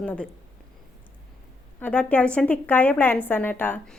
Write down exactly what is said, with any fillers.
അത് അത്യാവശ്യം തിക്കായ പ്ലാന്റ്സ് ആണ് കേട്ടോ.